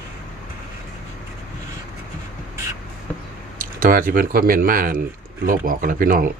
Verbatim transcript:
แต่ว่าที่เป็นคอมเมนต์มาลบออกแล้วพี่น้อง